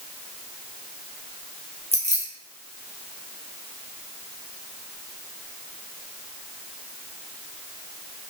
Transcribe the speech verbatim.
(no speech)